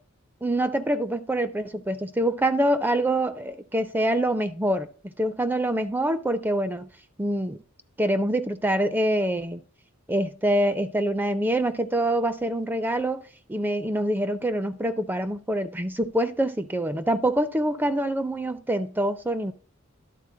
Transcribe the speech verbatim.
No te preocupes por el presupuesto. Estoy buscando algo eh, que sea lo mejor. Estoy buscando lo mejor porque, bueno, mm, queremos disfrutar eh, este, esta luna de miel. Más que todo va a ser un regalo y, me, y nos dijeron que no nos preocupáramos por el presupuesto. Así que, bueno, tampoco estoy buscando algo muy ostentoso ni...